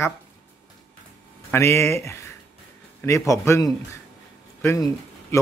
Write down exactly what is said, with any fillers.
ครับอันนี้อันนี้ผมเพิ่งเพิ่ง